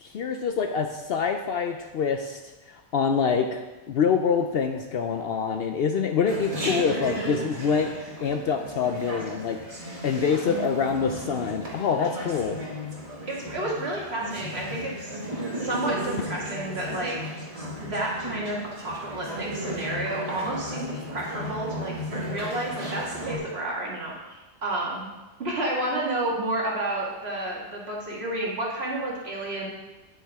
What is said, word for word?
here's just like a sci-fi twist on like real world things going on, and isn't it, wouldn't it be cool if like this went amped up to a billion, like invasive around the sun? Oh, that's cool. It's, it was really fascinating. I think it's somewhat depressing that like that kind of apocalyptic scenario almost seems preferable to like real life, but that's the phase that we're at right now. Um, but I want to know more about the, the books that you're reading. What kind of like alien